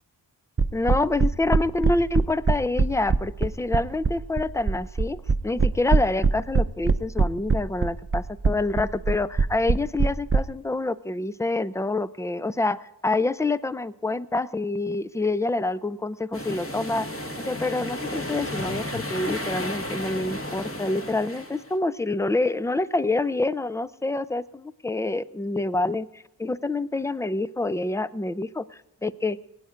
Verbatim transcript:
No, pues es que realmente no le importa a ella, porque si realmente fuera tan así, ni siquiera le haría caso a lo que dice su amiga con la que pasa todo el rato, pero a ella sí le hace caso en todo lo que dice, en todo lo que, o sea, a ella sí le toma en cuenta, si, si ella le da algún consejo, si lo toma, o sea, pero no se quite de su novia porque literalmente no le importa, literalmente es como si no le, no le cayera bien o no sé, o sea, es como que le vale. Y justamente ella me dijo, y ella me dijo, de que